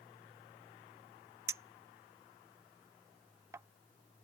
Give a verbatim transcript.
(no speech)